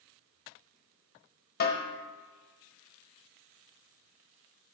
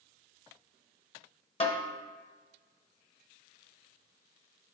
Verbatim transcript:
(no speech)